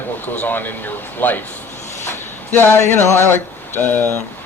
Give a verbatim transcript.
what goes on in your life. Yeah, you know, I like uh,